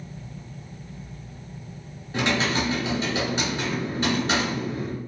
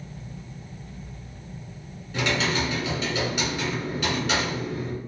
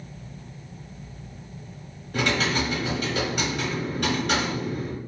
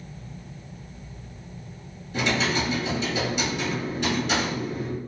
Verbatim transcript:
(no speech)